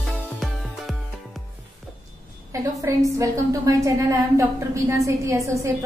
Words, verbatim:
Hello friends, welcome to my channel. I am Doctor Beena Sethi, Associate